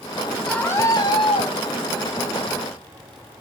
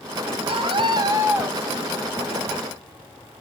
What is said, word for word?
(no speech)